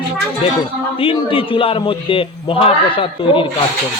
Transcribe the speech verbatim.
দেখুন তিনটি চুলার মধ্যে মহাপ্রসাদ তৈরির কাজ চলছে।